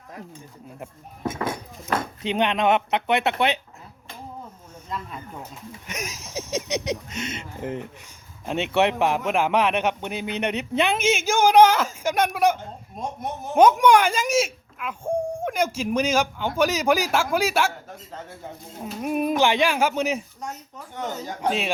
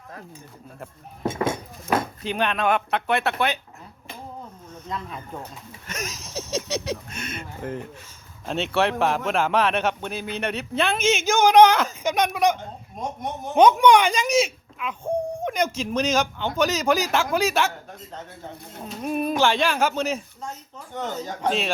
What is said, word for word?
นะครับทีมงานนะครับตักก้อยตักก้อยโอ้มูลน้ำหาโจงอันนี้ก้อยป่าบ่ด่ามานะครับวันนี้มีแนวดิบยังอีกอยู่บ่เนาะกำนันบ่เนาะมกมกมกมกหม้อยังอีกอ้าวแนวกินมื้อนี้ครับเอาพอลี่พอลี่ตักพอลี่ตักหลายอย่างครับมื้อนี้นี่